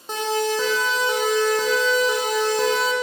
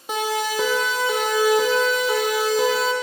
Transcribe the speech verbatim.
(no speech)